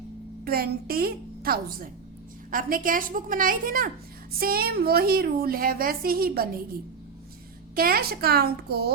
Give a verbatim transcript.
Twenty thousand. आपने cash book बनाई थी ना, सेम वही रूल है, वैसे ही बनेगी। कैश अकाउंट को